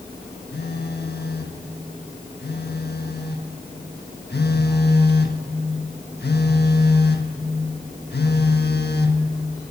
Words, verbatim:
(no speech)